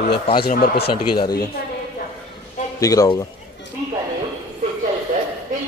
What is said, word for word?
ये पाँच नंबर पे शंट की जा रही है, दिख रहा होगा।